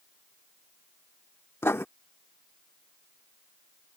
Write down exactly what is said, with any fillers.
(no speech)